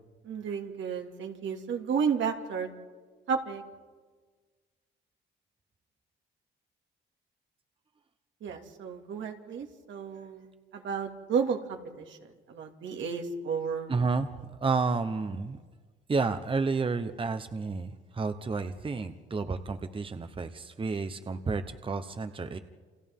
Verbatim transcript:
I'm doing good, thank you. So going back to our topic, yes. So go ahead, please. So about global competition, about V As or Uh-huh. Um, yeah, earlier you asked me how do I think global competition affects V As compared to call center